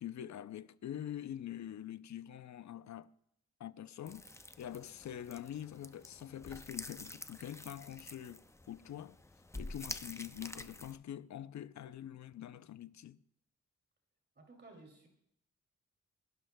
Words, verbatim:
vivait avec eux, ils ne le diront à, à- à personne. Et avec ses amis, ça fait, ça fait presque vingt ans qu'on se côtoie et tout m'a suivi. Donc, je pense qu'on peut aller loin dans notre amitié. En tout cas, je suis